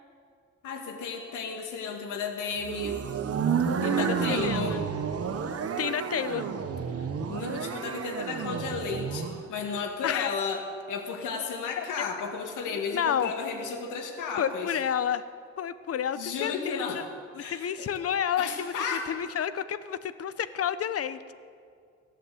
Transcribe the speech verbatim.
Ah, você tem, tem da Selena, tem uma da Demi, tem uma da Taylor. Tem da Taylor. Não, eu te mandei que tem até da Cláudia Leite, mas não é por ela, é porque ela assina a capa, como eu te falei, mesmo que eu a revista com outras capas. Foi por ela. Foi por ela, com Juro certeza. Que não. Você mencionou ela aqui, você, você mencionou qualquer você trouxe a Cláudia Leite.